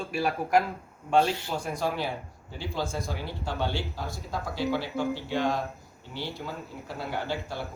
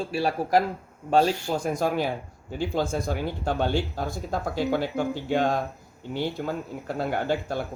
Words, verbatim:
untuk dilakukan balik flow sensornya. Jadi flow sensor ini kita balik, harusnya kita pakai konektor tiga ini, cuman ini karena nggak ada kita lakukan